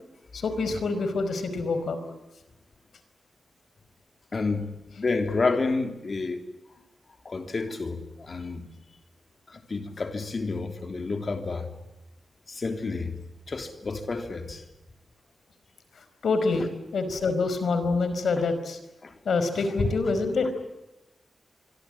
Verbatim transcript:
So peaceful before the city woke up. And then grabbing a contetto and capi- cappuccino from a local bar. Simply, just but perfect. Totally. It's uh, those small moments uh, that uh, stick with you, isn't it?